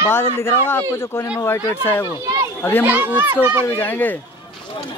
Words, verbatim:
बादल दिख रहा होगा आपको जो कोने में व्हाइट व्हाइट सा है वो। अभी हम उसके ऊपर भी जाएंगे।